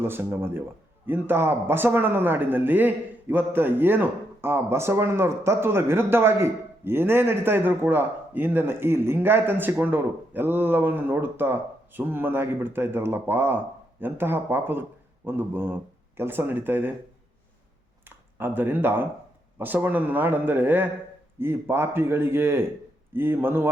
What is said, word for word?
ಸಂಗಮ ದೇವ. ಇಂತಹ ಬಸವಣ್ಣನ ನಾಡಿನಲ್ಲಿ ಇವತ್ತು ಏನು ಆ ಬಸವಣ್ಣನವ್ರ ತತ್ವದ ವಿರುದ್ಧವಾಗಿ ಏನೇ ನಡೀತಾ ಇದ್ದರೂ ಕೂಡ ಇಂದಿನ ಈ ಲಿಂಗಾಯತ ಅನಿಸಿಕೊಂಡವರು ಎಲ್ಲವನ್ನು ನೋಡುತ್ತಾ ಸುಮ್ಮನಾಗಿ ಬಿಡ್ತಾ ಇದ್ದಾರಲ್ಲಪ್ಪ. ಎಂತಹ ಪಾಪದ ಒಂದು ಕೆಲಸ ನಡೀತಾ ಇದೆ. ಆದ್ದರಿಂದ ಬಸವಣ್ಣನ ನಾಡೆಂದರೆ ಈ ಪಾಪಿಗಳಿಗೆ, ಈ ಮನುವ